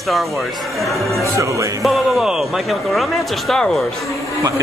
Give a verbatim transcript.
Star Wars. So lame. Whoa, whoa, whoa, whoa. My Chemical Romance or Star Wars? My